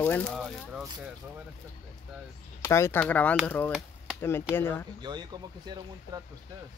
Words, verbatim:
Bueno. No, yo creo que Robert está... Está, está, está grabando, Robert. ¿Usted me entiende? ¿Va? Yo oí como que hicieron un trato ustedes.